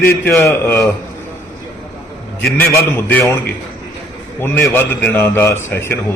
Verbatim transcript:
ਜਿੰਨੇ ਵੱਧ ਮੁੱਦੇ ਆਉਣਗੇ ਉਨੇ ਵੱਧ ਦਿਨਾਂ ਦਾ ਸੈਸ਼ਨ ਹੋ